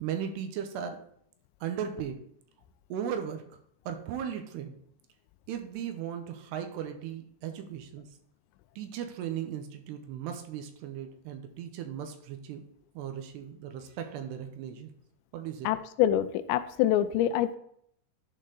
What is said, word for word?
Many teachers are underpaid, overworked, or poorly trained. If we want high quality educations, teacher training institute must be strengthened and the teacher must receive or receive the respect and the recognition. What do you say? Absolutely, absolutely. I